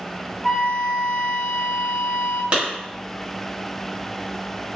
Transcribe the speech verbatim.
(no speech)